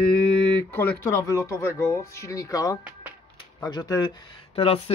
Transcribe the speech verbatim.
kolektora wylotowego z silnika. Także te, teraz